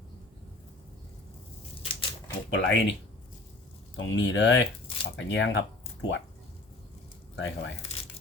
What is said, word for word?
หมกปลาไหลนี่ตรงนี้เลยปากกระแยงครับถวดใส่เข้าไป